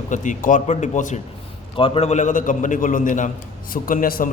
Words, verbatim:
करती। Corporate deposit, corporate बोलेगा तो कंपनी को लोन देना, सुकन्या